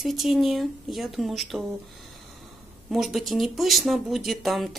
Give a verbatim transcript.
цветение. Я думаю, что, может быть, и не пышно будет, там